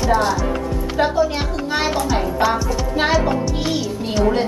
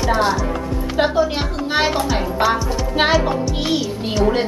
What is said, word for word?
ได้แล้วตัวนี้คือง่ายตรงไหนรู้ปะง่ายตรงที่นิ้วเลย